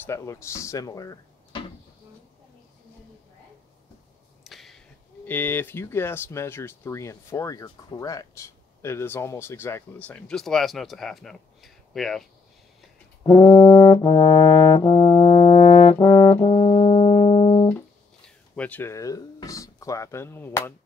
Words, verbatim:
that looks similar. If you guessed measures three and four, you're correct. It is almost exactly the same. Just the last note's a half note. We have which is clapping one,